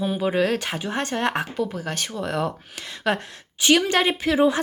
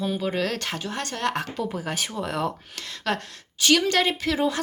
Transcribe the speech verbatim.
공부를 자주 하셔야 악보기가 쉬워요. 그러니까 쥐음자리표로